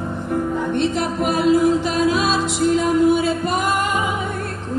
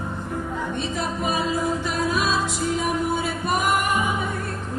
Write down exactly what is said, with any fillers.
La vita può allontanarci, l'amore poi